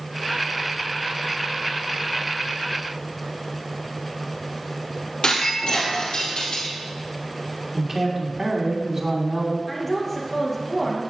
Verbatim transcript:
And Captain Perry is on Melbourne. I don't suppose war